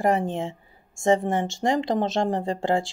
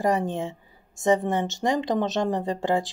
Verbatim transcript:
ekranie zewnętrznym, to możemy wybrać